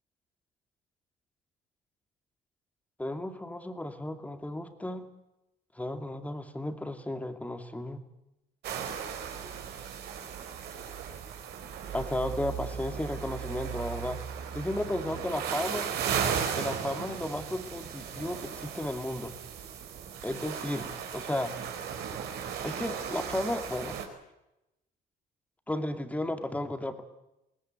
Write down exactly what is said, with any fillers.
Eres muy famoso por hacer algo que no te gusta, hacer algo que no te apasiona, pero sin reconocimiento. Hasta algo que da paciencia y reconocimiento, la verdad. Yo siempre he pensado que la fama, que la fama es lo más competitivo que existe en el mundo. Es decir, o sea, es que la fama, bueno, contraintuitivo no, perdón, contra,